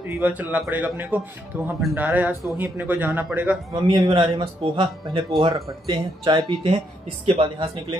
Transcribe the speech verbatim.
रीवा चलना पड़ेगा अपने को, तो वहाँ भंडारा है आज, तो वहीं अपने को जाना पड़ेगा। मम्मी अभी बना रही है मस्त पोहा, पहले पोहा रपटते हैं, चाय पीते हैं, इसके बाद यहाँ से निकले